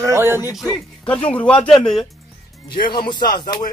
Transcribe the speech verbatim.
oya nibyo karyunguru wabyemeye nje nka musaza we